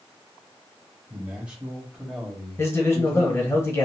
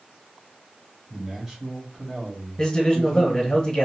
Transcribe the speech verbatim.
national finality. His divisional vote had held together